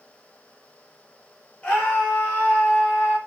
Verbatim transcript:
(no speech)